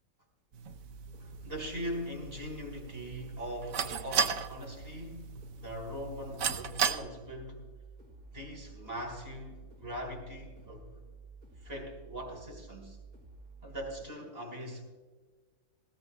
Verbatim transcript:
The sheer ingenuity of the art. Honestly, the Roman the Romans built these massive gravity uh, fed water systems that still amaze